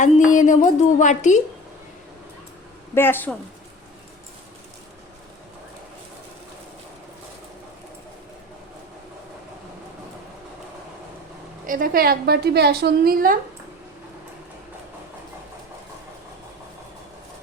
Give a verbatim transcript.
আর নিয়ে নেব দু বাটি বেসন। এ দেখো এক বাটি বেসন নিলাম।